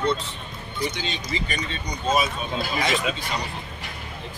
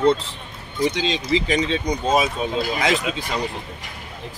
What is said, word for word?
Votes खंय तरी एक वीक कॅन्डिडेट म्हूण बोवाळ चल्लो हायस्ट पैकी सांगू शकता.